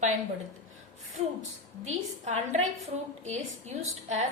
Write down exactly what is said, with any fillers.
பயன்படுது. Fruits. These unripe fruit is used as